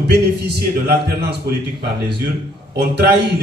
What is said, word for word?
bénéficier de l'alternance politique par les urnes, ont trahi